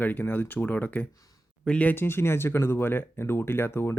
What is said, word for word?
കഴിക്കുന്നത്, അത് ചൂടോടൊക്കെ. വെള്ളിയാഴ്ചയും ശനിയാഴ്ചയൊക്കെ ഇതുപോലെ ഡ്യൂട്ടി ഇല്ലാത്തതുകൊണ്ട്